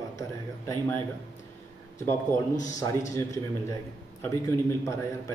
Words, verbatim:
आता रहेगा। टाइम आएगा जब आपको ऑलमोस्ट सारी चीज़ें फ्री में मिल जाएगी। अभी क्यों नहीं मिल पा रहा है यार?